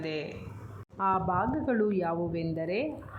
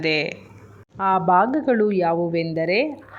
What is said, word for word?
ಆ ಭಾಗಗಳು ಯಾವುವೆಂದರೆ